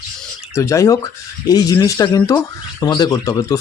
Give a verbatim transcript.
তো যাই হোক, এই জিনিসটা কিন্তু তোমাদের করতে হবে। তো